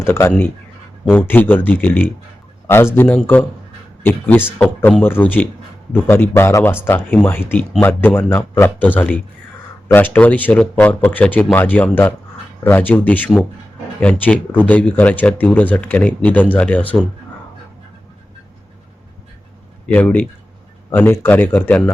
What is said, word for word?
समर्थकांनी मोठी गर्दी केली। आज दिनांक एकवीस ऑक्टोबर रोजी दुपारी बारा वाजता ही माहिती माध्यमांना प्राप्त झाली। राष्ट्रवादी शरद पवार पक्षाचे माजी आमदार राजीव देशमुख यांचे हृदयविकाराच्या तीव्र झटक्याने निधन झाले असून यावेळी अनेक कार्यकर्त्यांना